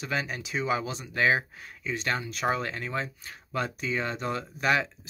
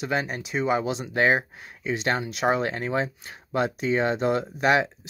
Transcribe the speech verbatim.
event, and two, I wasn't there. It was down in Charlotte anyway. But the uh, the that